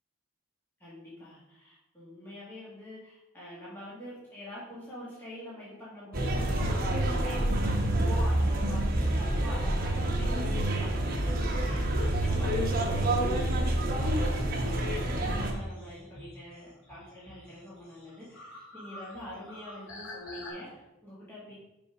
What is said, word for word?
கண்டிப்பா. உண்மையாவே வந்து அ நம்ம வந்து ஏதாவது புதுசா ஒரு ஸ்டைல் நம்ம இது பண்ணும்போது ஓ! அந்த மாதிரி அப்போ அந்த மாதிரி விஷயங்கள் தெரியாது. அதனால நம்ம இது பண்ணிட்டு கான்ஃபிடென்ட்டா இருக்கிறது ரொம்ப நல்லது. நீங்க இத வந்து அருமையா வந்து சொன்னீங்க. உங்ககிட்ட பே